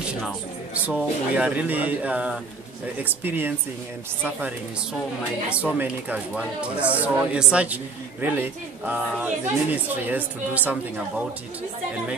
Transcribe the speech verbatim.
now. So we are really uh, experiencing and suffering so many, so many casualties. So as such, really, uh, the ministry has to do something about it and make